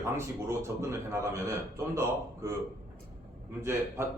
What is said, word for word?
방식으로 접근을 해나가면은 좀 더 그 문제